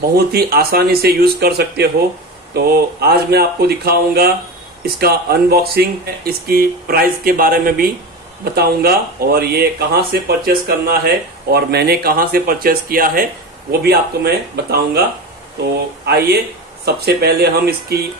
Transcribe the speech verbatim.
बहुत ही आसानी से यूज कर सकते हो। तो आज मैं आपको दिखाऊंगा इसका अनबॉक्सिंग, इसकी प्राइस के बारे में भी बताऊंगा और ये कहां से परचेस करना है और मैंने कहां से परचेस किया है वो भी आपको मैं बताऊंगा। तो आइए सबसे पहले हम इसकी